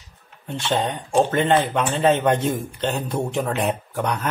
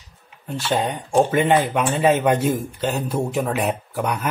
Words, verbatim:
Mình sẽ ốp lên đây, vặn lên đây và giữ cái hình thù cho nó đẹp các bạn ha.